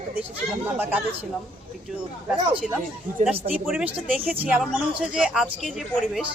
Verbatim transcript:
দেশে ছিলাম না বা কাজে ছিলাম, একটু ব্যস্ত ছিলাম। জাস্ট এই পরিবেশটা দেখেছি, আমার মনে হচ্ছে যে আজকে যে পরিবেশ